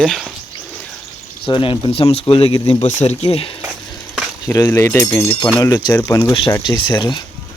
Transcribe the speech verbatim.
So నేను పునిసమ్మ school దగ్గర దింపేసరికి ఈరోజు లేట్ అయిపోయింది. పనులు వచ్చారు, పని కూడా స్టార్ట్ చేశారు.